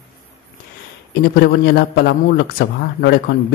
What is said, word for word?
इन फोरे बन जेला पलामू लोकसभा नोड़े खन